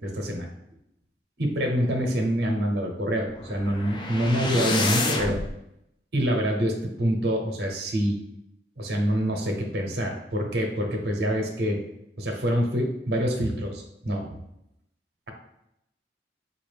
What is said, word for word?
de esta semana. Y pregúntame si me han mandado el correo. O sea, no, no, no me han enviado ningún correo. Y la verdad, yo a este punto, o sea, sí, o sea, no, no sé qué pensar. ¿Por qué? Porque pues ya ves que, o sea, fueron varios filtros, ¿no?